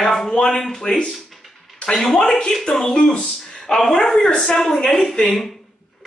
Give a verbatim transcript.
I have one in place, and you want to keep them loose. Uh, whenever you're assembling anything,